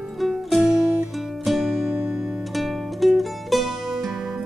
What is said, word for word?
(no speech)